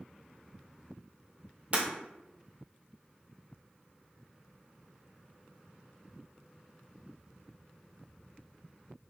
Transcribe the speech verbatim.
(no speech)